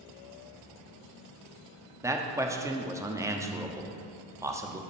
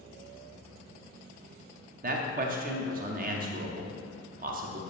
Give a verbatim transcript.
That question was unanswerable, possibly